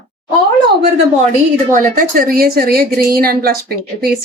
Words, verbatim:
all over the body ഇതുപോലത്തെ ചെറിയ ചെറിയ ഗ്രീൻ ആൻഡ് ബ്ലഷ് പിങ്ക്